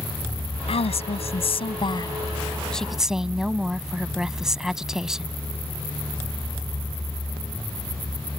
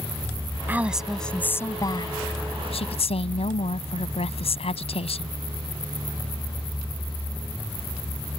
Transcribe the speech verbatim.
Alice Wilson's so bad. She could say no more for her breathless agitation.